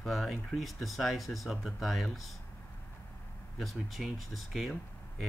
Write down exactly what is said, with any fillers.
uh, increased the sizes of the tiles because we changed the scale.